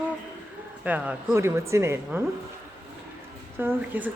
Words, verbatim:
야, 그 그림은 찌네. 응? 자, 계속